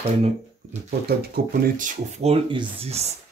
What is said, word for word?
Final important component of all is this